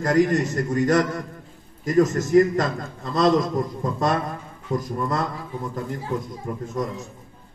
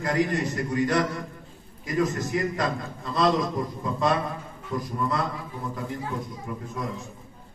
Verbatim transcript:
cariño y seguridad, que ellos se sientan amados por su papá, por su mamá, como también por sus profesoras.